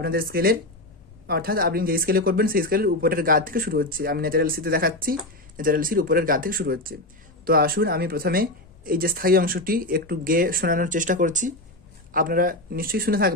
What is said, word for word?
আপনাদের স্কেলের, অর্থাৎ আপনি যে স্কেলে করবেন সেই স্কেলের উপরের গা থেকে শুরু হচ্ছে। আমি ন্যাচারাল সিতে দেখাচ্ছি, ন্যাচারাল সির উপরের গা থেকে শুরু হচ্ছে। তো আসুন আমি প্রথমে এই যে স্থায়ী অংশটি একটু গেয়ে শোনানোর চেষ্টা করছি, আপনারা নিশ্চয়ই শুনে থাকবেন।